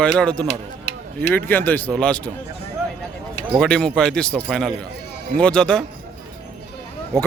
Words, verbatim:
ఐదు అడుగుతున్నారు. వీటికి ఎంత ఇస్తావు లాస్ట్? ఒకటి ముప్పై అయితే ఇస్తావు ఫైనల్గా. ఇంకో జత ఒక